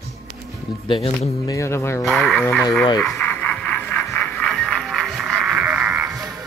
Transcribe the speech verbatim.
Dan the man, am I right or am I right?